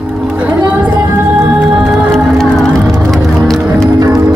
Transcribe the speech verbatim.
안녕하세요.